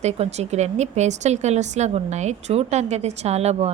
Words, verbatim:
కొంచెం ఇక్కడ అన్ని పేస్టల్ కలర్స్ లాగా ఉన్నాయి. చూడటానికి అయితే చాలా బాగుంది.